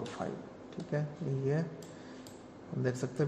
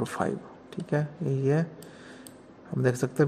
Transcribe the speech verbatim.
five, ठीक है, यही है, हम देख सकते हैं